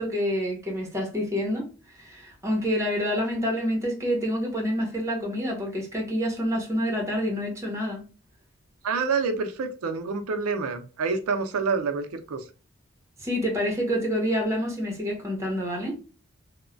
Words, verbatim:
que, que me estás diciendo. Aunque la verdad, lamentablemente, es que tengo que ponerme a hacer la comida, porque es que aquí ya son las una de la tarde y no he hecho nada. Ah, dale, perfecto, ningún problema. Ahí estamos al habla, cualquier cosa. Sí, ¿te parece que otro día hablamos y me sigues contando, ¿vale?